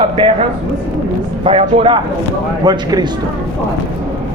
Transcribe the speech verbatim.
A terra vai adorar o anticristo.